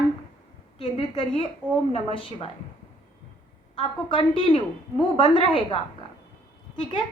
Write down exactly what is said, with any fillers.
केंद्रित करिए, ओम नमः शिवाय। आपको कंटिन्यू, मुंह बंद रहेगा आपका, ठीक है।